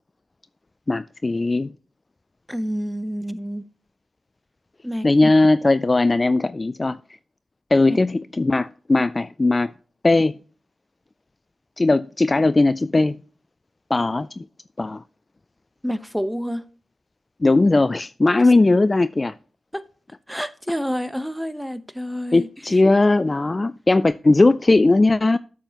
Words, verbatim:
Hnak gì? Ừm. Mạc Đây gì? nhá, thôi được rồi là em gợi ý cho. Từ Mạc. tiếp thị mạc mạc này, mạc P. Chữ đầu chữ cái đầu tiên là chữ P. Bờ, chữ, chữ bờ. Mạc Phụ hả? Đúng rồi, mãi mới nhớ ra kìa. Trời ơi là trời. Biết chưa? Đó, em phải giúp chị nữa nhá.